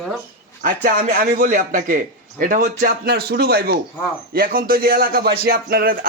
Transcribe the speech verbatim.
আচ্ছা আমি আমি বলি আপনাকে, এটা হচ্ছে আপনার ছোট ভাই বউ। এখন তো যে এলাকাবাসী আপনারা